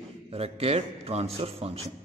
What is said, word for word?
required transfer function.